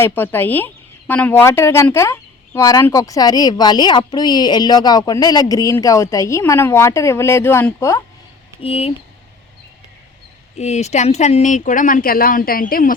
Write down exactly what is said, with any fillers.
అయిపోతాయి. మనం వాటర్ కనుక వారానికి ఒకసారి ఇవ్వాలి, అప్పుడు ఈ ఎల్లోగా అవ్వకుండా ఇలా గ్రీన్గా అవుతాయి. మనం వాటర్ ఇవ్వలేదు అనుకో, ఈ ఈ స్టెమ్స్ అన్నీ కూడా మనకి ఎలా ఉంటాయంటే